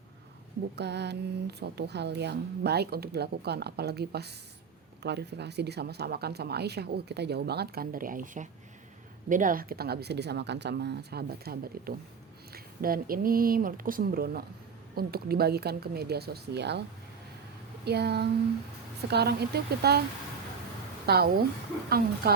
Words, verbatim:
bukan suatu hal yang baik untuk dilakukan, apalagi pas klarifikasi disama-samakan sama Aisyah. Uh kita jauh banget kan dari Aisyah, beda lah, kita nggak bisa disamakan sama sahabat-sahabat itu. Dan ini menurutku sembrono untuk dibagikan ke media sosial, yang sekarang itu kita tahu angka